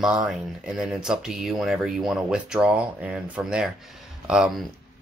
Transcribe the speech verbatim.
mine, and then it's up to you whenever you want to withdraw, and from there. Um,